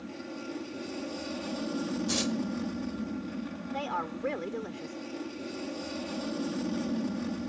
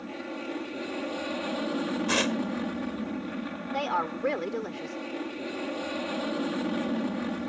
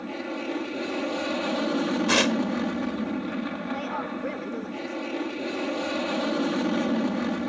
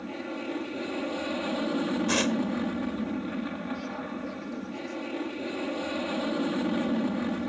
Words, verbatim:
They are really delicious.